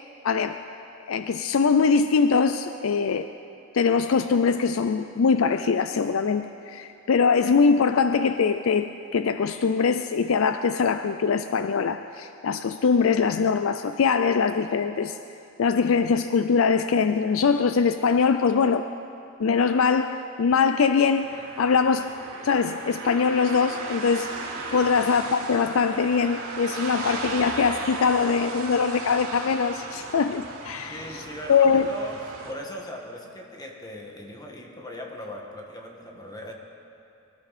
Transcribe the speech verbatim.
a ver, eh, que si somos muy distintos, eh, tenemos costumbres que son muy parecidas seguramente, pero es muy importante que te, te, que te acostumbres y te adaptes a la cultura española. Las costumbres, las normas sociales, las, diferentes, las diferencias culturales que hay entre nosotros. El español, pues bueno, menos mal, mal que bien, hablamos, ¿sabes?, español los dos, entonces podrás adaptarte bastante bien. Es una parte que ya te has quitado de un dolor de cabeza menos. Sí, sí, bueno, por eso, o sea, por eso es que te, te elijo ir por allá, por la, prácticamente, o sea, por